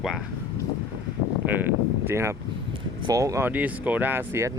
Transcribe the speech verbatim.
กว่าเออจริงครับโฟล์กออดี้สโกด้าเซียส